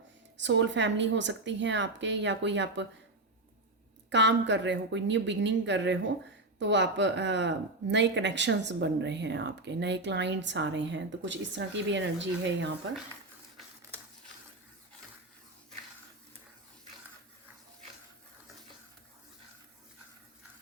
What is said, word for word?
Soul family हो सकती है आपके, या कोई आप काम कर रहे हो, कोई न्यू बिगनिंग कर रहे हो, तो आप नए कनेक्शंस बन रहे हैं, आपके नए क्लाइंट्स आ रहे हैं, तो कुछ इस तरह की भी एनर्जी है यहाँ पर।